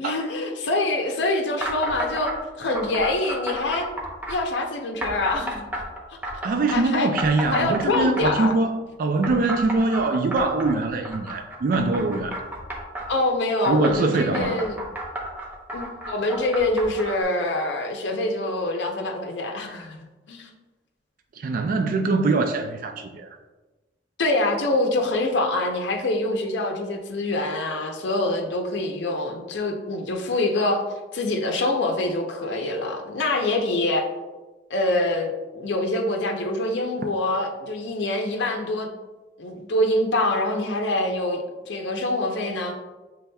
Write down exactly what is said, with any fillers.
所以所以就说嘛，就很便宜，你还要啥自行车啊？啊，为什么那么便宜啊？我这边我听说，啊，我们这边听说要一万欧元嘞，一年一万多欧元。哦，没有，如果自费的话。我们这边就是学费就两三百块钱。天哪，那这跟不要钱没啥区别。对呀、啊，就就很爽啊！你还可以用学校这些资源啊，所有的你都可以用，就你就付一个自己的生活费就可以了。那也比呃有一些国家，比如说英国，就一年一万多多英镑，然后你还得有这个生活费呢。